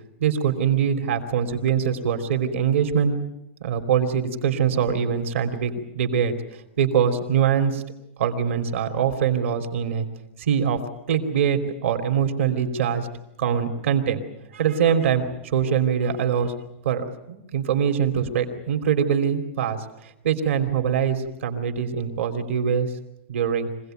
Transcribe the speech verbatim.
This could indeed have consequences for civic engagement, uh, policy discussions, or even scientific debates because nuanced arguments are often lost in a sea of clickbait or emotionally charged con- content. At the same time, social media allows for information to spread incredibly fast, which can mobilize communities in positive ways during